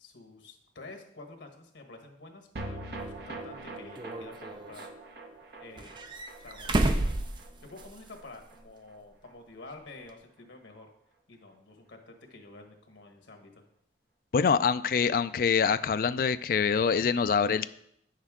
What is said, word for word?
sus tres, cuatro canciones que me parecen buenas, pero no es un cantante que yo quiera colaborar. Eh, o sea, yo pongo música para, como, para motivarme o sentirme mejor, y no, no es un cantante que yo vea como en ese ámbito. Bueno, aunque, aunque acá hablando de Quevedo, ese nos abre el